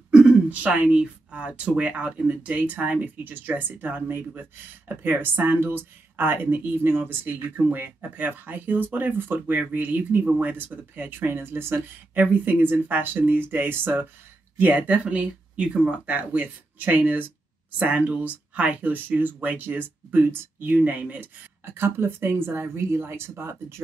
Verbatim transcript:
shiny uh, to wear out in the daytime. If you just dress it down, maybe with a pair of sandals. Uh, in the evening, obviously, you can wear a pair of high heels, whatever footwear, really. You can even wear this with a pair of trainers. Listen, everything is in fashion these days. So, yeah, definitely you can rock that with trainers, sandals, high heel shoes, wedges, boots, you name it. A couple of things that I really liked about the dress.